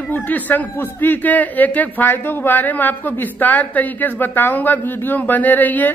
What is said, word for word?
बूटी शंखपुष्पी के एक एक फायदों के बारे में आपको विस्तार तरीके से बताऊंगा। वीडियो में बने रहिए।